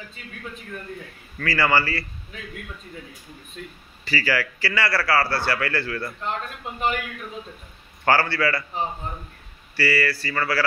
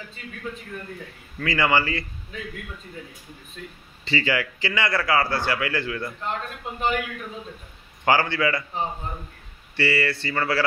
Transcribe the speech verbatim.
ਮਹੀਨਾ ਮੰਨ ਲਈਏ ਨਹੀਂ ਵੀਹ ਪੱਚੀ ਦਿਨ ਸਹੀ ਠੀਕ ਹੈ। ਕਿੰਨਾ ਕੁ ਰਿਕਾਰਡ ਦੱਸਿਆ ਪਹਿਲੇ ਸੂਏ ਦਾ? ਰਿਕਾਰਡ ਇਹਨੇ ਪੰਤਾਲੀ ਲੀਟਰ ਦੁੱਧ ਦਿੱਤਾ ਫਾਰਮ ਦੀ ਬੈਡ। ਹਾਂ ਫਾਰਮ ਦੀ। ਤੇ ਸੀਮਨ ਵਗੈਰਾ